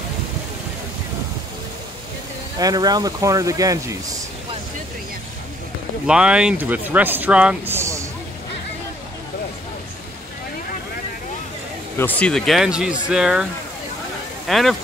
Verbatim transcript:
And around the corner, the Ganges. Lined with restaurants. You'll see the Ganges there. And of